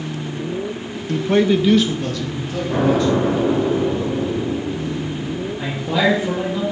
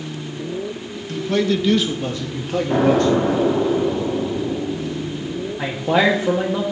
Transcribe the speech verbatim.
Why the deuce we're buzzing? I thought you were buzzing. I inquired for my luck.